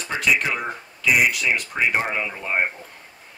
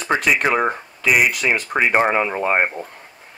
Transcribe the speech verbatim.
This particular gauge seems pretty darn unreliable.